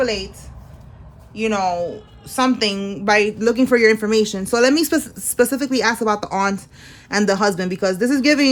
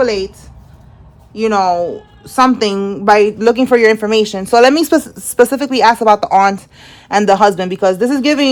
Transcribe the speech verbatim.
you know, something by looking for your information. So let me spe- specifically ask about the aunt and the husband, because this is giving